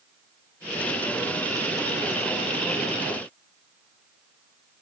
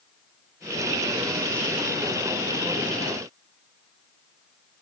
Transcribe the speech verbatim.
(no speech)